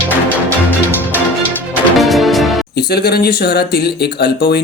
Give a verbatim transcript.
इचलकरंजी शहरातील एक अल्पवयीन